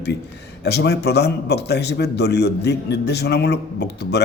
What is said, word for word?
এ সময় প্রধান বক্তা হিসেবে দলীয় দিক নির্দেশনামূলক বক্তব্য